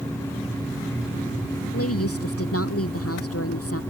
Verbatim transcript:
Lady Eustace did not leave the house during the Sabbath.